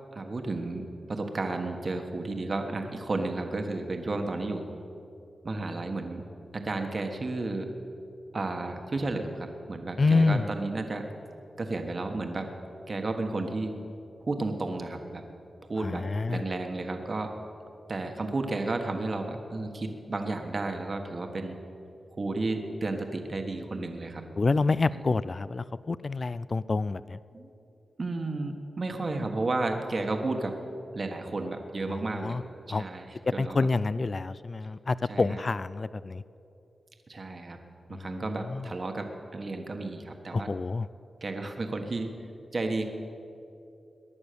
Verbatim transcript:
อ่าพูดถึงประสบการณ์เจอครูที่ดีก็อะอีกคนหนึ่งครับก็คือเป็นช่วงตอนที่อยู่มหาลัยเหมือนอาจารย์แกชื่ออ่าชื่อเฉลิมครับเหมือนแบบอืแกก็ตอนนี้มน่าจะเกษียณไปแล้วเหมือนแบบแกก็เป็นคนที่พูดตรงๆอะครับแบบพูดแบบแอารงๆเลยครับก็แต่คำพูดแกก็ทำให้เราแบบเออคิดบางอย่างได้แล้วก็ถือว่าเป็นครูที่เตือนสติได้ดีคนหนึ่งเลยครับโอ้โฮแล้วเราไม่แอบโกรธเหรอครับเวลาเขาพูดแรงๆตรงๆแบบเนี้ยอืมไม่ค่อยครับเพราะว่าแกก็พูดกับหลายๆคนแบบเยอะอ๋อมากๆเลยอ๋อใช่คือแกเป็นคนจนเราแบบ อย่างงั้นอยู่แล้วใช่ไหมครับอาจจะโผงใช่ครับผางอะไรแบบนี้ใช่ครับอืบางครั้งก็แบบทะมเลาะกับนักเรียนก็มีครับแต่ว่าโอ้โฮแกก็เป็นคนที่ใจดี